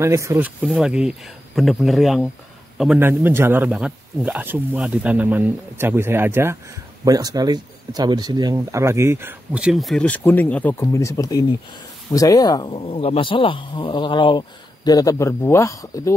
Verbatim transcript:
Ini virus kuning lagi bener-bener yang menjalar banget. Nggak semua di tanaman cabai saya aja, banyak sekali cabai di sini yang lagi musim virus kuning atau Gemini seperti ini. Bagi saya nggak masalah kalau dia tetap berbuah, itu